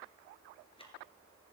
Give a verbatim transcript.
(no speech)